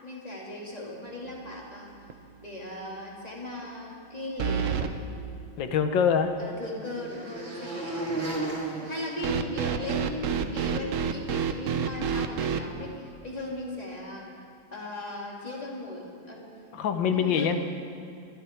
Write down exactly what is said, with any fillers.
Mình sẽ dậy sớm và đi làm pháp để uh, xem uh, cái lễ để thường cơ hả? Ờ, thường cơ hay là cái cái lên bây giờ mình sẽ uh, chia cho mỗi uh, không mình mình nghĩ nha.